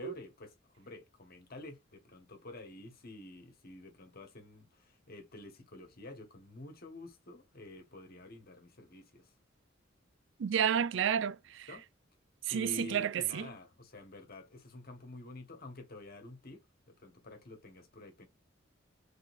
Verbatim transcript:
Pues, hombre, coméntale de pronto por ahí si, si de pronto hacen eh, telepsicología. Yo con mucho gusto eh, podría brindar mis servicios. Ya, claro. ¿Listo? Sí, sí, Y, claro que y sí. nada, o sea, en verdad, ese es un campo muy bonito, aunque te voy a dar un tip, de pronto para que lo tengas por ahí